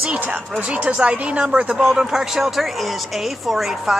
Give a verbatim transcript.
Rosita. Rosita's I D number at the Baldwin Park Shelter is A four eight five.